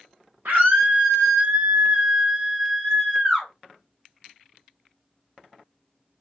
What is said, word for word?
(no speech)